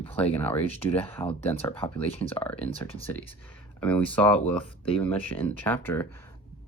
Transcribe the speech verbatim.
plague and outrage due to how dense our populations are in certain cities. I mean, we saw it with, they even mentioned in the chapter,